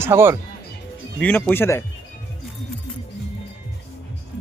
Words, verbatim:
সাগর বিভিন্ন পয়সা দেয়।